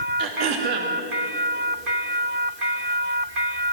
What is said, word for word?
(no speech)